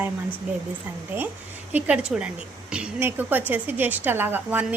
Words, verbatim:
five months babies అంటే ఇక్కడ చూడండి నెక్కు వచ్చేసి జస్ట్ అలాగా వన్